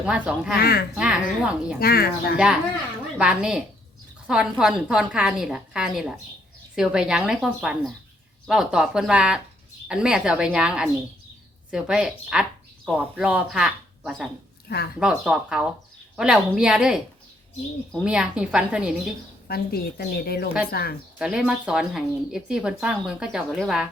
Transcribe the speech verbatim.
ว่าสองทางง่าง่วงอีหยังมันได้บานนี่ทอนทอนทอนคานี่แหละคานี่แหละเสียวไปยังในความฝันน่ะเว้าตอบเพิ่นว่าอันแม่เสียวไปยังอันนี้เสียวไปอัดกรอบรอพระว่าซั่นเว้าตอบเขาว่าแล้วหูเมียเด้หูเมียนี่ฝันเท่านี้นึงดิฝันดีตอนนี้ได้ลงสร้างก็เลยมาสอนให้ เอฟ ซี เพิ่นฟังเพิ่นก็เจ้าก็เลยว่า